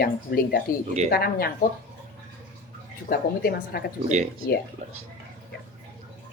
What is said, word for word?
yang bullying tadi okay. Itu karena menyangkut juga komite masyarakat juga. Okay. Ya.